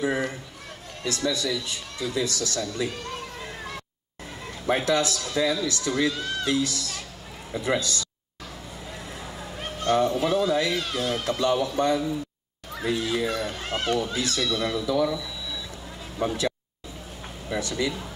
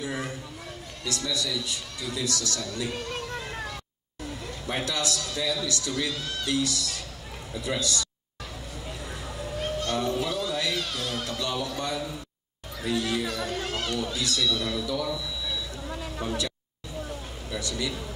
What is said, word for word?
his message to this assembly. My task then is to read this address. Uh, Umanunay, uh, kablawak man, ni uh, ako Vice Gobernador, Ma'am President,